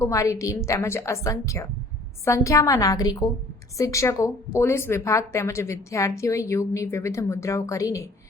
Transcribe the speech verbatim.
કુમારી team તેમજ અસંખ્ય સંખ્યામાં નાગરિકો, શિક્ષકો, પોલીસ વિભાગ તેમજ વિદ્યાર્થીઓએ યોગની વિવિધ મુદ્રાઓ કરીને